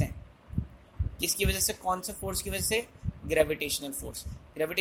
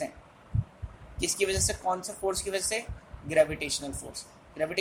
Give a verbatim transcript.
सकते हैं। किसकी वजह से? कौन से फोर्स की वजह से? Gravitational force. ग्रेविटेशनल